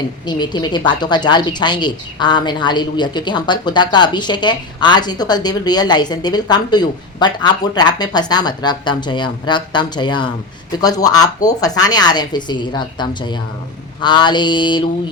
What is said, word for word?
इतनी मीठे मीठे बातों का जाल बिछाएंगे। आमीन हालेलुया, क्योंकि हम पर खुदा का अभिषेक है। आज नहीं तो कल they will realise and they will come to you, but आप वो ट्रैप में फंसना मत। रक्तम जयम, रक्तम जयम, बिकॉज वो आपको फंसाने आ रहे हैं फिर से। रक्तम जयम हालेलुया।